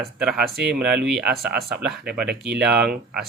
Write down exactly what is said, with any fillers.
terhasil melalui asap-asap lah daripada kilang,